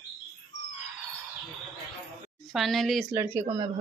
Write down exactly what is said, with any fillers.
finally इस लड़के को मैं